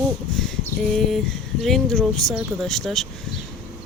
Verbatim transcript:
Bu e, Raindrops'u arkadaşlar